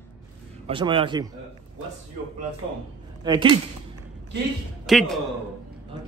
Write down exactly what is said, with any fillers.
عشان ما يحكي. What's your platform? كيك. كيك. كيك.